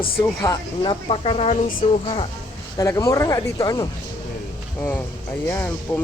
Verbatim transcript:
Suha, napakaraming suha. Talaga mura nga dito ano. Oh, ayan,